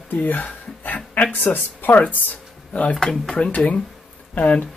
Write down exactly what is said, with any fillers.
the excess parts that I've been printing, and